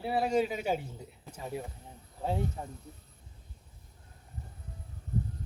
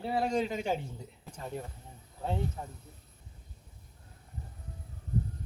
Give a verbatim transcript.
മേലെ കയറിയിട്ടൊക്കെ ചാടിയിട്ടുണ്ട്. ചാടി പറഞ്ഞാൽ ചാടിയിട്ട്